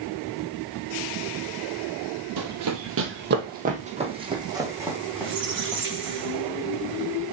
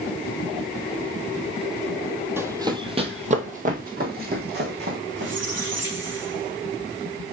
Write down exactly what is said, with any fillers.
(no speech)